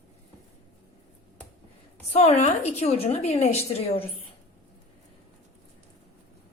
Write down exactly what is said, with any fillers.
Sonra iki ucunu birleştiriyoruz.